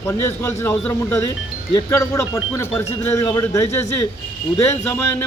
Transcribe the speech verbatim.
పనిచేసుకోవాల్సిన అవసరం ఉంటుంది. ఎక్కడ కూడా పట్టుకునే పరిస్థితి లేదు. కాబట్టి దయచేసి ఉదయం సమయాన్ని